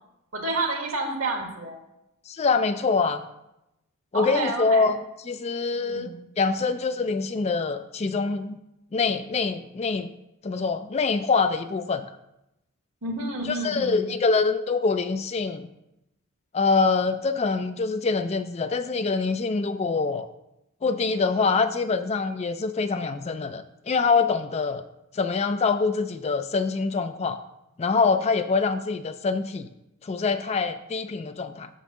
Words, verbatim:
我对他的印象是这样子。是啊，没错啊。我跟你说， okay, okay. 其实养生就是灵性的其中内内内怎么说内化的一部分啊。嗯哼，就是一个人如果灵性，呃，这可能就是见仁见智了。但是一个人灵性如果不低的话，他基本上也是非常养生的人，因为他会懂得怎么样照顾自己的身心状况，然后他也不会让自己的身体处在太低频的状态。